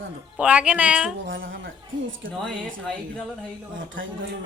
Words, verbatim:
পৰাগে নাই